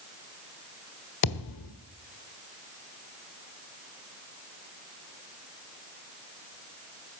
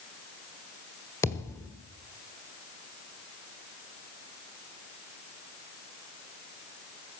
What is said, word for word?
(no speech)